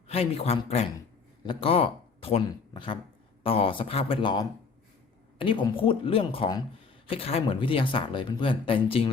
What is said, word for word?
ให้มีความแกร่งแล้วก็ทนนะครับต่อสภาพแวดล้อมอันนี้ผมพูดเรื่องของคล้ายๆเหมือนวิทยาศาสตร์เลยเพื่อนๆแต่จริงๆ